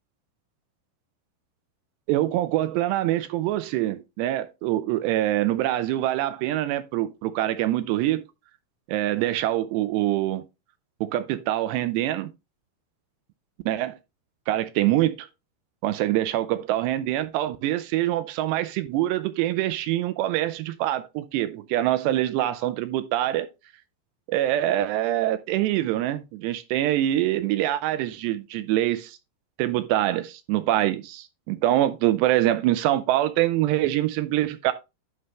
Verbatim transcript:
Eu concordo plenamente com você, né? O- é, no Brasil vale a pena, né, para o cara que é muito rico, é, deixar o, o, o, o capital rendendo, né? O cara que tem muito consegue deixar o capital rendendo, talvez seja uma opção mais segura do que investir em um comércio de fato. Por quê? Porque a nossa legislação tributária é terrível, né? A gente tem aí milhares de, de leis tributárias no país. Então, por exemplo, em São Paulo tem um regime simplificado